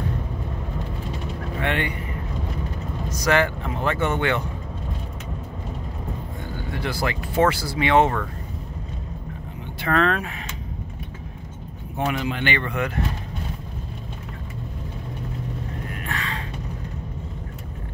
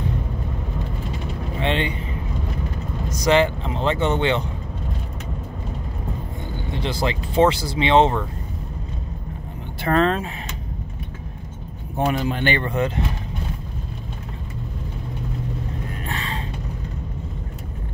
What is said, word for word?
Ready, set, I'm gonna let go of the wheel. It just like forces me over. I'm gonna turn, I'm going into my neighborhood.